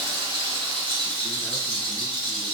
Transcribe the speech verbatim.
(no speech)